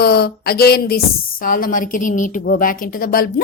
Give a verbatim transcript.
again this all the mercury need to go back into the bulb.